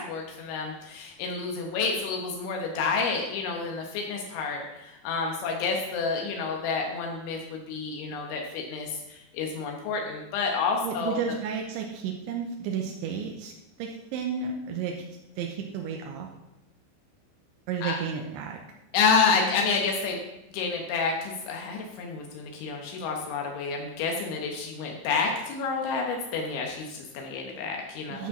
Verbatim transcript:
worked for them in losing weight. So it was more the diet, you know, than the fitness part. Um, so I guess the, you know, that one myth would be, you know, that fitness is more important, but Well, would also those the, diets like keep them? Do they stay s- like thin? Or do they they keep the weight off, or do they gain it back? Uh, I, I mean, I guess they gave it back because I had a friend who was doing the keto and she lost a lot of weight. I'm guessing that if she went back to her old habits, then yeah, she's just gonna gain it back, you know.